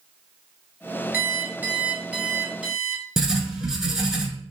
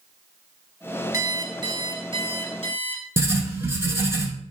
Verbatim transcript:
(no speech)